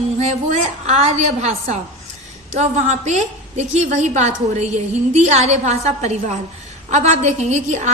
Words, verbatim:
समूह है, वो है आर्य भाषा। तो अब वहां पे देखिए वही बात हो रही है, हिंदी आर्य भाषा परिवार। अब आप देखेंगे कि